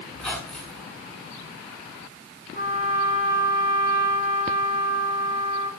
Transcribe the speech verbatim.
(no speech)